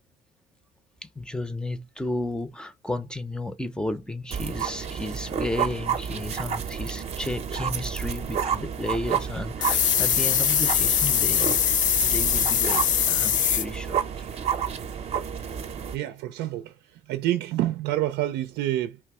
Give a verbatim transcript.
just need to continue evolving his his game, his and his che- chemistry between the players, and at the end of the season they they will be great. I'm pretty sure. Yeah, for example, I think Carvajal is the